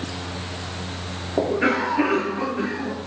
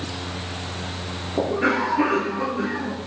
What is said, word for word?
(no speech)